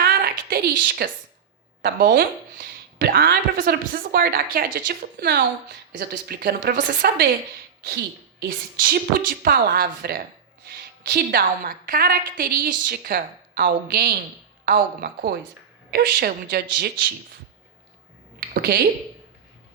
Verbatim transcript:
características, tá bom? Ah, professora, eu preciso guardar que é adjetivo? Não, mas eu tô explicando para você saber que esse tipo de palavra que dá uma característica a alguém, a alguma coisa, eu chamo de adjetivo, ok?